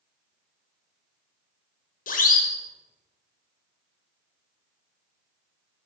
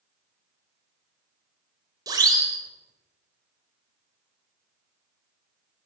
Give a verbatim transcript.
(no speech)